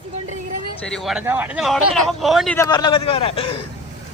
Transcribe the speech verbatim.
சரி உடனே உடனே உடனே நம்ம போக வேண்டியதை வரல கொஞ்சம் வர